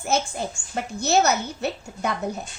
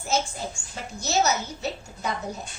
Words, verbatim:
x x, but ये वाली width double है,